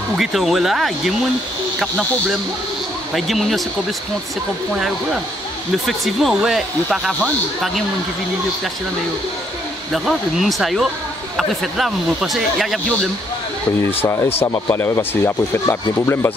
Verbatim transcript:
Ou gitan wala, gen moun kap nan problème. Parce que moun yo c'est comme escompte, c'est comme point yo là. Mais effectivement, ouais, yo pas ka vendre, pas gen moun qui vini yo acheter nan yo. D'accord? Et moun sa yo après fête là, moi pense il y a un problème. Oui, ça et ça m'a parlé parce que après fête là, il y a un problème.